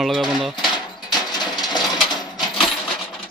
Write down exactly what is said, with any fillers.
लगा बंदा